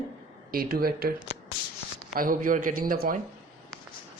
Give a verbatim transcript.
a two vector. I hope you are getting the point.